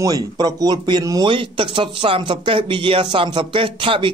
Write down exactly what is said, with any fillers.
mùi, pro cua piên muối, thực sật sam sập cái bia sam sập cái thả bị